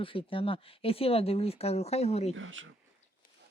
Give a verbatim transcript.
Вона, я сіла, дивлюсь, кажу, хай горить.